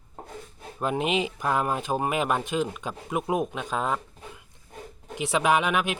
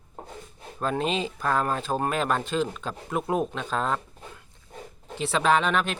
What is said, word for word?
วันนี้พามาชมแม่บานชื่นกับลูกๆนะครับกี่สัปดาห์แล้วนะพี่